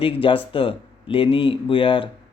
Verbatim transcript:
अधिक जास्त लेणी भुयार